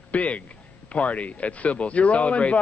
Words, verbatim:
big party at Sybil's to celebrate